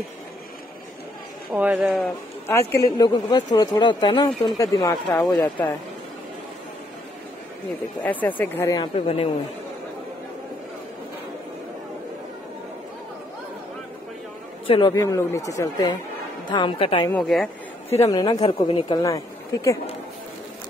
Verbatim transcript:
और आज के लोगों के पास थोड़ा थोड़ा होता है ना, तो उनका दिमाग खराब हो जाता है। ये देखो ऐसे ऐसे घर यहाँ पे बने हुए हैं। चलो अभी हम लोग नीचे चलते हैं, धाम का टाइम हो गया है, फिर हमने ना घर को भी निकलना है। ठीक है।